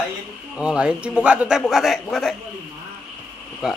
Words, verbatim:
Lain. Oh, lain. Cing buka tuh teh, buka teh, buka teh. Buka.